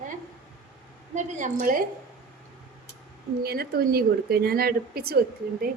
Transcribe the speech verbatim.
എന്നിട്ട് നമ്മൾ ഇങ്ങനെ തുന്നി കൊടുക്കുക. ഞാൻ അടുപ്പിച്ച് വെക്കുന്നുണ്ട്.